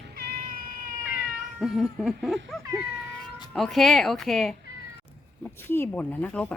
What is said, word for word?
โอเคโอเคมาขี้บ่นนะนักรบอ่ะ